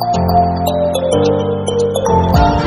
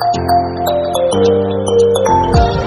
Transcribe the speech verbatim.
(no speech)